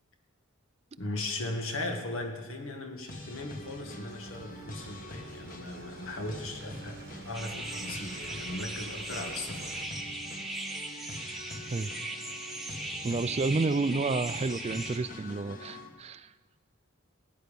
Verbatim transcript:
مش مش عارف والله، انت فاهمني، انا مش اهتمامي خالص ان انا اشتغل بالعنصر البياني. انا ما ما ما حاولتش أفهم- اعرف التفاصيل، يعني انا مركز اكتر على السفر. ايوه. لا بس الالماني بيقولوا ان هو حلو كده، انترستنج اللي هو.